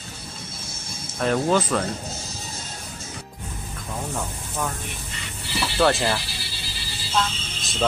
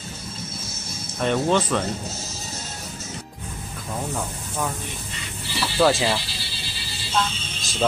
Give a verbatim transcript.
还有莴笋、烤脑花，多少钱啊？十八。十八。